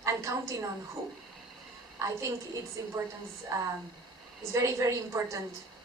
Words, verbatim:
and counting on who? I think it's important, um, it's very, very important